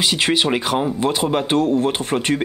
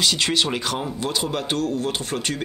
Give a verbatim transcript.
situez sur l'écran votre bateau ou votre flotte tube